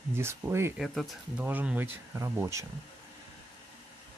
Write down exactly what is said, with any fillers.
Дисплей этот должен быть рабочим.